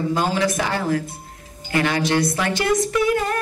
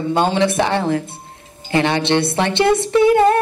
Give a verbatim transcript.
moment of silence, and I just like, just be there.